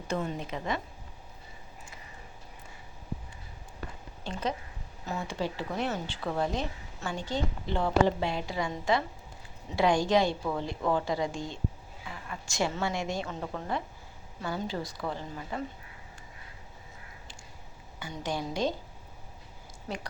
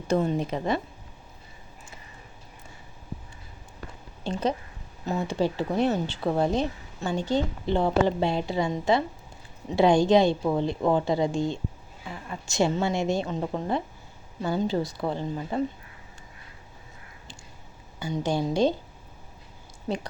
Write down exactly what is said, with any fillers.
ఉంది కదా, ఇంకా మూత పెట్టుకొని ఉంచుకోవాలి. మనకి లోపల బ్యాటర్ అంతా డ్రైగా అయిపోవాలి, వాటర్ అది ఆ చెమ్మ అనేది ఉండకుండా మనం చూసుకోవాలన్నమాట. అంతే అండి. మీకు